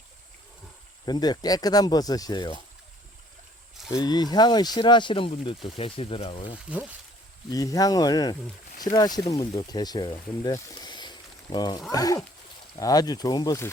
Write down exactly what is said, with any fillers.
근데 깨끗한 버섯이에요. 이 향을 싫어하시는 분들도 계시더라고요. 어? 이 향을 응. 싫어하시는 분도 계셔요. 근데 어, 아주 좋은 버섯이에요.